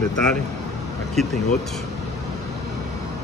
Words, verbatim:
Detalhe, aqui tem outro.